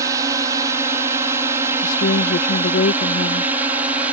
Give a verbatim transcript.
The screams returned away from him.